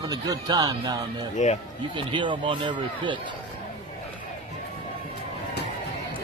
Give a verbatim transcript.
Having a good time down there. Yeah. You can hear them on every pitch.